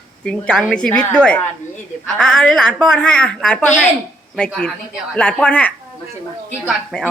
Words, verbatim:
จริงจังในชีวิตด้วยอ่ะหลานป้อนให้อ่ะหลานป้อนให้ไม่กินหลานป้อนให้กินก่อนไม่เอา